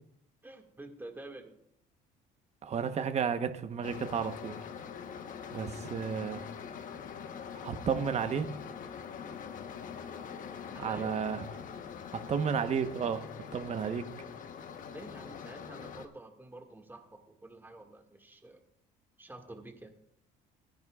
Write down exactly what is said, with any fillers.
انت هتعمل ايه؟ هو انا في حاجة جت في دماغي كده على طول، بس آه، هطمن عليه. على هطمن عليك، اه هطمن عليك. ليه يا عم؟ ساعتها انا برضه هكون برضه مصاحبك وكل حاجه، والله مش مش هغدر بيك يعني.